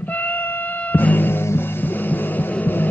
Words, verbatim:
(no speech)